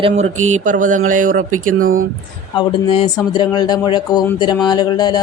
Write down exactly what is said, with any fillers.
മുറുക്കി പർവ്വതങ്ങളെ ഉറപ്പിക്കുന്നു. അവിടുന്ന് സമുദ്രങ്ങളുടെ മുഴക്കവും തിരമാലകളുടെ